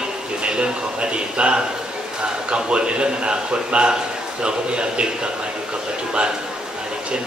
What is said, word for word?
อยู่ในเรื่องของอดีตบ้างกังวลในเรื่องอนาคตบ้างเราก็พยายามดึงกลับมาอยู่กับปัจจุบันอย่างเช่น